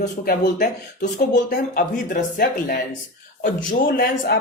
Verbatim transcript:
उसको क्या बोलते हैं? तो उसको बोलते हैं हम अभिदृश्यक लेंस। और जो लेंस आप